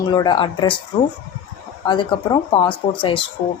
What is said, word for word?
உங்களோட address proof, அதுக்கப்புறம் passport size photo,